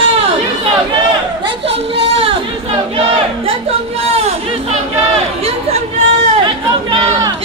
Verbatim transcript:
대통령! 대통령! 윤석열! 윤석열! 대통령!